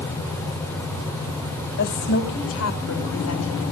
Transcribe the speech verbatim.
The Smoky Tap Room presented